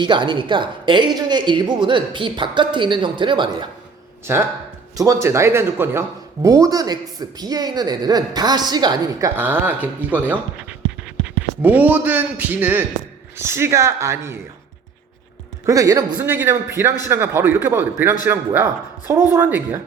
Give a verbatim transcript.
B가 아니니까 A 중에 일부분은 B 바깥에 있는 형태를 말해요. 자, 두 번째 나에 대한 조건이요. 모든 X, B에 있는 애들은 다 C가 아니니까 아 이거네요. 모든 B는 C가 아니에요. 그러니까 얘는 무슨 얘기냐면 B랑 C랑 바로 이렇게 봐도 돼. B랑 C랑 뭐야? 서로 서란 얘기야.